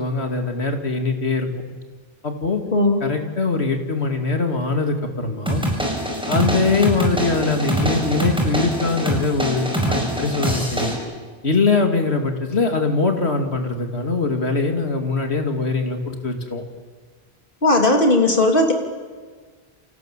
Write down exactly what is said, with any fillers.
அது அந்த நேரத்த எண்ணிட்டே இருக்கும். அப்போ ஓ! கரெக்ட்டா ஒரு எட்டு மணி நேரம் ஆனதுக்கு அப்புறமா, அதே மாதிரி அதுல அந்த இணை இணைப்பு இருக்காங்கிறத ஒரு பரிசோதனை செய்வோம். இல்ல அப்படிங்கிற பட்சத்தில அத மோட்டர் ஆன் பண்றதுக்கான ஒரு வேலைய நாங்க முன்னாடியே அந்த ஒயரிங்ல குடுத்து வச்சுருவோம். ஓ! அதாவது நீங்க சொல்றது